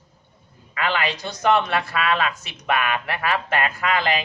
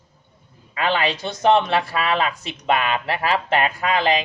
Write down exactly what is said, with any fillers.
อะไหล่ชุดซ่อมราคาหลักสิบบาทนะครับแต่ค่าแรง